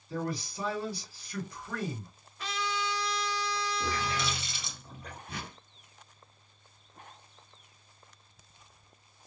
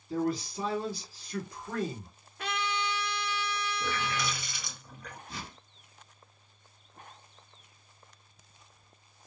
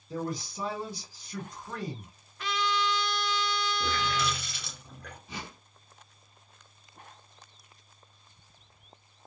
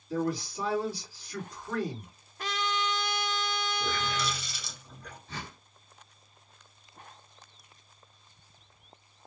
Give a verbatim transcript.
There was silence supreme.